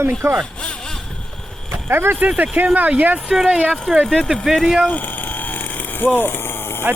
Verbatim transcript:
in car. Ever since I came out yesterday after I did the video, well, I